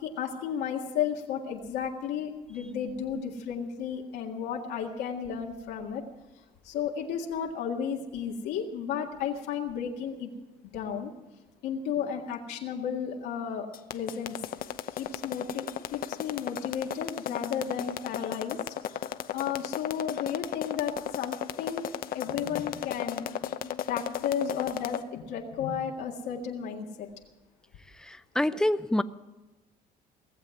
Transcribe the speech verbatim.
He asking myself what exactly did they do differently and what I can learn from it. So it is not always easy, but I find breaking it down into an actionable uh, lessons keeps motiv- keeps me motivated rather than paralyzed. Uh, so do you think that something everyone can practice, or does it require a certain mindset? I think